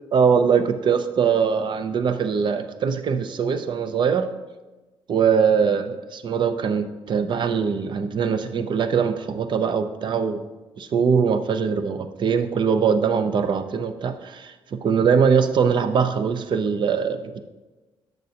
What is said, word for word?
اه والله كنت يا اسطى عندنا في ال... كنت انا ساكن في السويس وانا صغير، واسمه ده، وكانت بقى ال... عندنا المساكن كلها كده متحوطه بقى وبتاع، وسور وما فيهاش غير بوابتين، كل بابا قدامها مدرعتين وبتاع. فكنا دايما يا اسطى نلعب بقى خلاويص في ال...